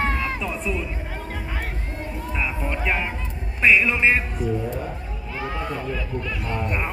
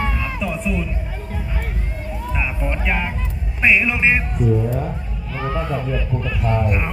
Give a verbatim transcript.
ต่อศูนย์หน้าขอนยางเตะลงนิดเสือมันก็จะเรียกผู้กระทาย